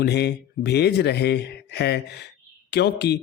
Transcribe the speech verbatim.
उन्हें भेज रहे हैं, क्योंकि